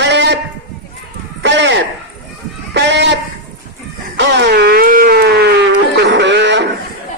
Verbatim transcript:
कळ्यात कळ्यात कळ्यात